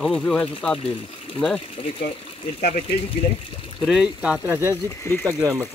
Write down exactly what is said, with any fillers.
Vamos ver o resultado deles, né? Ele estava três quilos, né? três, tá trezentos e trinta gramas.